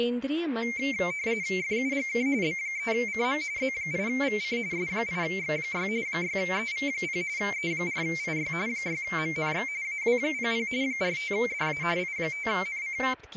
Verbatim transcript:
केंद्रीय मंत्री डॉक्टर जितेंद्र सिंह ने हरिद्वार स्थित ब्रह्मऋषि दूधाधारी बर्फानी अंतर्राष्ट्रीय चिकित्सा एवं अनुसंधान संस्थान द्वारा कोविड नाइनटीन पर शोध आधारित प्रस्ताव प्राप्त किया।